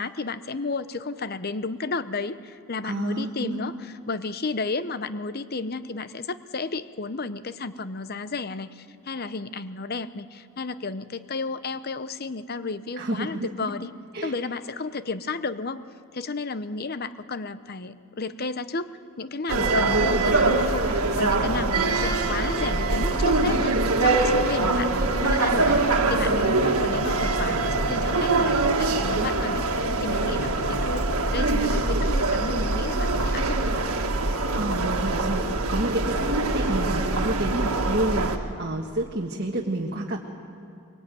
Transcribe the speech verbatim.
thì bạn sẽ mua, chứ không phải là đến đúng cái đợt đấy là bạn mới đi tìm nữa. À. Bởi vì khi đấy ấy mà bạn mới đi tìm nha, thì bạn sẽ rất dễ bị cuốn bởi những cái sản phẩm nó giá rẻ này, hay là hình ảnh nó đẹp này, hay là, kiểu, những cái ca o eo, ca o xê người ta review quá là tuyệt vời đi. Lúc đấy là bạn sẽ không thể kiểm soát được, đúng không? Thế cho nên là mình nghĩ là bạn có cần là phải liệt kê ra trước những cái nào mà cần mua thì bạn mua, còn những cái nào mà nó rẻ quá, rẻ đến cái mức chôn ấy, trong cái số tiền mà bạn đưa ra rồi ấy, thì bạn mới quyết định là nếu mà tài khoản cái số tiền cho hết rồi, quyết định nếu bạn cần thì mình nghĩ là bạn phải mua. Đây chính là cái quy tắc mua sắm mà mình nghĩ là bạn có thể áp dụng được. Ờ, có một cái quy tắc nhất định mình phải có một cái nào luôn là, ờ, giữ kiềm chế được mình quá cập.